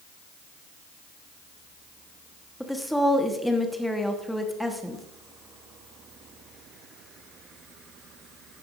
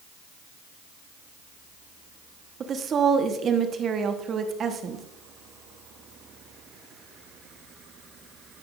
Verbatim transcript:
But the soul is immaterial through its essence.